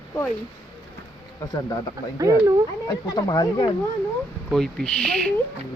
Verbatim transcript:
Koi. Asan, dadakmain ko yan. Ay, putang mahal yan. Koi fish.